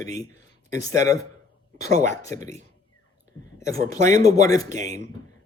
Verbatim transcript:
instead of proactivity. If we're playing the what-if game,